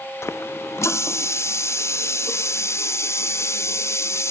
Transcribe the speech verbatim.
(no speech)